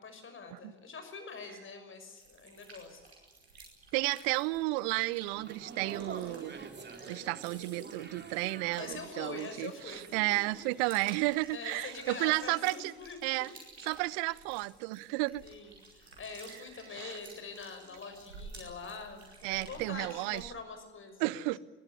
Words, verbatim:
Apaixonada. Já fui mais, né? Mas ainda gosto. Tem até um... Lá em Londres tem um... Uma estação de metrô, do trem, né? Mas eu então, fui, de, eu fui. É, fui também. É, eu fui lá só pra, ti, é, só pra tirar foto. Sim. É, eu fui também, entrei na, na lojinha lá. É, que tem o um relógio. Comprar umas coisas.